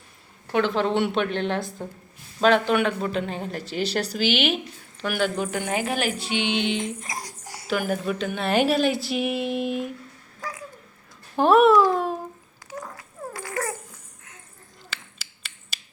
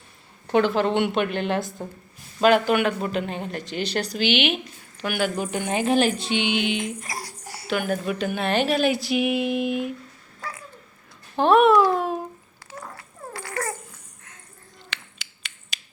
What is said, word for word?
थोडंफार ऊन पडलेलं असतं. बाळा तोंडात बोटं नाही घालायची. यशस्वी तोंडात बोटं नाही घालायची. तोंडात बोटं नाही घालायची. हो